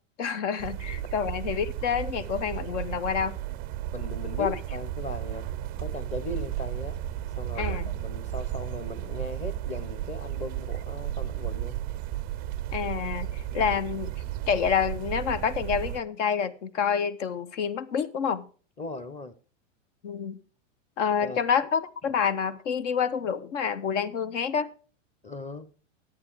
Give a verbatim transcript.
Còn bạn thì biết đến nhạc của Phan Mạnh Quỳnh là qua đâu? Mình thì mình Qua biết bài nào? thôi cái bài à, Có chàng trai viết lên cây á, xong rồi À, mình sau sau này mình nghe hết dần cái album của Phan Mạnh Quỳnh luôn. à là cái vậy là nếu mà có chàng trai biết lên cây là coi từ phim Mắt Biếc đúng không? Đúng rồi, đúng rồi. Ừ. Ờ, Ờ, Trong đó có cái bài mà khi đi qua thung lũng mà Bùi Lan Hương hát á. ờ,